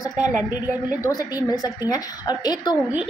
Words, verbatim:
सकते हैं, lengthy D I मिले दो से तीन मिल सकती हैं, और एक तो होंगी